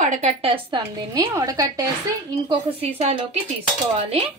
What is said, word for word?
వడకట్టేస్తాను. దీన్ని వడకట్టేసి ఇంకొక సీసాలోకి తీసుకోవాలి.